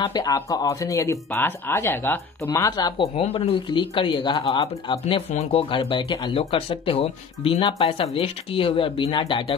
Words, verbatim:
यहाँ पे आपका ऑप्शन यदि पास आ जाएगा तो मात्र आपको होम बटन को क्लिक करिएगा और आप अपने फोन को घर बैठे अनलॉक कर सकते हो बिना पैसा वेस्ट किए हुए और बिना डाटा